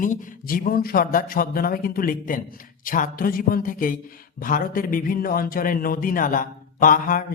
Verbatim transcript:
তিনি জীবন সর্দার ছদ্মনামে কিন্তু লিখতেন। ছাত্র জীবন থেকেই ভারতের বিভিন্ন অঞ্চলের নদী নালা, পাহাড়,